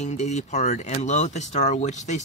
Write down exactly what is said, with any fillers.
They departed, and lo, the star which they